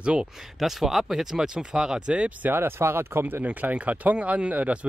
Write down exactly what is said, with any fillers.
So, das vorab. Jetzt mal zum Fahrrad selbst. Ja, das Fahrrad kommt in einem kleinen Karton an. Das wird